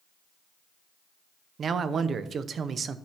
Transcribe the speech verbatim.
Now I wonder if you'll tell me something